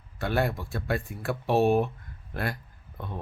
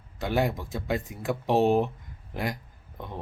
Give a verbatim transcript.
ตอนแรกบอกจะไปสิงคโปร์นะโอ้โห